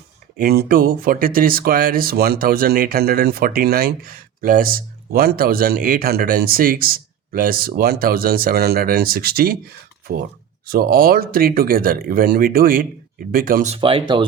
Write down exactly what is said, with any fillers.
into forty-three square is one thousand eight hundred forty-nine plus one thousand eight hundred six plus one thousand seven hundred sixty-four. So all three together, when we do it, it becomes five thousand